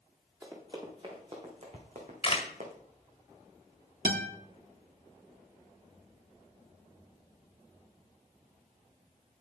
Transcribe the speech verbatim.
(no speech)